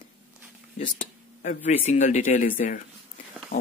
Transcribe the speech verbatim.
Just every single detail is there.